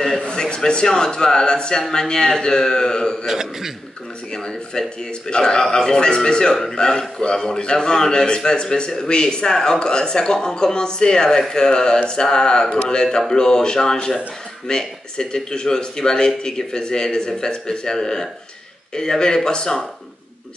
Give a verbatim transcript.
Cette expression, tu vois, l'ancienne manière de... Euh, comment ça s'appelle, l'effet spécial. Avant le, spéciaux, le numérique, quoi, avant les Avant l'effet spécial. Oui, ça, on, ça, on commençait avec euh, ça quand oui. le tableau change, mais c'était toujours Stivaletti qui faisait les effets spéciaux. Et il y avait les poissons.